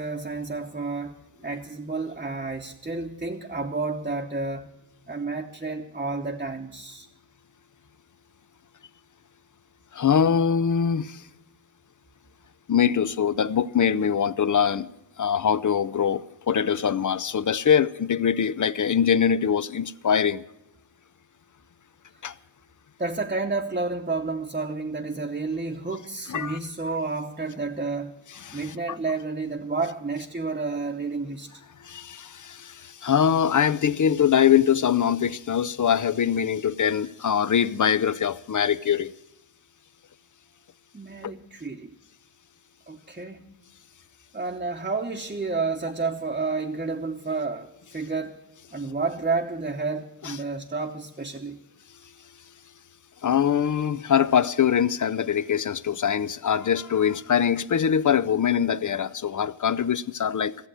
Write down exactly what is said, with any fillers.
uh, signs of uh, accessible. I still think about that uh, uh, matron all the times. Um, Me too. So that book made me want to learn uh, how to grow potatoes on Mars. So the sheer integrity, like uh, ingenuity, was inspiring. That's a kind of clever problem solving that is a really hooks me so after that uh, midnight library that what next your uh, reading list. Uh, I am thinking to dive into some non-fictional. So I have been meaning to ten, uh, read biography of Marie Curie. Mary Curie. Okay. And uh, how is she uh, such a f- uh, incredible f- figure and what dragged to the hair and the stop especially? Um, her perseverance and the dedications to science are just too inspiring, especially for a woman in that era. So her contributions are like